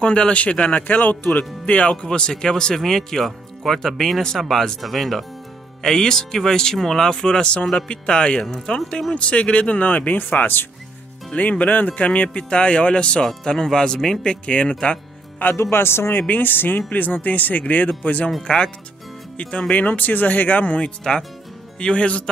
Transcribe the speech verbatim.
Quando ela chegar naquela altura ideal que você quer, você vem aqui, ó, corta bem nessa base, tá vendo, ó? É isso que vai estimular a floração da pitaia. Então não tem muito segredo não, é bem fácil. Lembrando que a minha pitaia, olha só, tá num vaso bem pequeno, tá? A adubação é bem simples, não tem segredo, pois é um cacto e também não precisa regar muito, tá? E o resultado